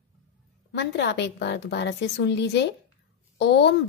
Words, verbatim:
मंत्र आप एक बार दोबारा से सुन लीजिए। ओम